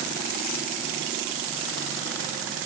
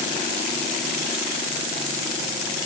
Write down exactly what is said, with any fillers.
(no speech)